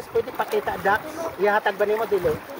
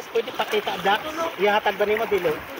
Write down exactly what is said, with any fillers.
Pwede pakita, Jack? Ihatag ba ni mo dili?